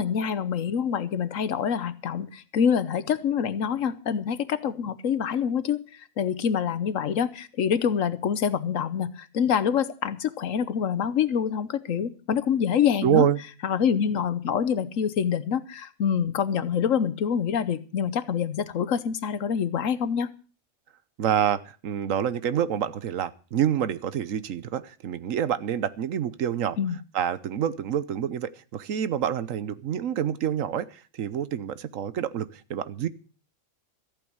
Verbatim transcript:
là nhai bằng miệng, đúng hông bạn? Thì mình thay đổi là hoạt động, kiểu như là, thể chất giống như bạn nói ha. Ê, mình thấy cái cách đó cũng hợp lý vãi luôn á chứ. Tại vì khi mà làm như vậy đó, thì nói chung là cũng sẽ vận động nè, tính ra lúc đó s ảnh sức khỏe nó cũng, gọi là, máu huyết lưu thông các kiểu, và nó cũng dễ dàng Đúng nữa. rồi. Hoặc là ví dụ như ngồi một chỗ như bạn kêu thiền định á, ừm, công nhận thì lúc đó mình chưa có nghĩ ra được, nhưng mà chắc là bây giờ mình sẽ thử coi xem sao để coi nó hiệu quả hay không nha. Và, ừm, đó là những cái bước mà bạn có thể làm. Nhưng mà để có thể duy trì được á, thì mình nghĩ là bạn nên đặt những cái mục tiêu nhỏ Ừm. và từng bước, từng bước, từng bước như vậy. Và khi mà bạn hoàn thành được những cái mục tiêu nhỏ ấy, thì vô tình bạn sẽ có cái động lực để bạn duy